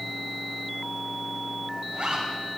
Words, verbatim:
(no speech)